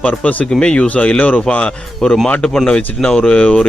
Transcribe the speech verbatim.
பர்பஸுக்குமே use ஆகும். இல்லை ஒரு ஃபா ஒரு மாட்டு பண்ணை வச்சுட்டு நான் ஒரு ஒரு